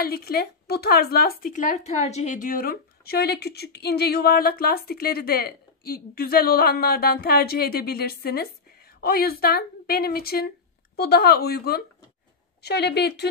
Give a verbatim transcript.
Özellikle bu tarz lastikler tercih ediyorum. Şöyle küçük ince yuvarlak lastikleri de güzel olanlardan tercih edebilirsiniz. O yüzden benim için bu daha uygun. Şöyle bir